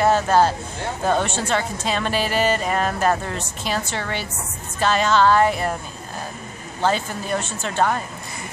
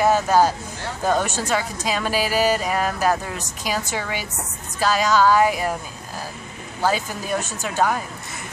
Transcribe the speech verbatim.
that the oceans are contaminated and that there's cancer rates sky high and, and life in the oceans are dying.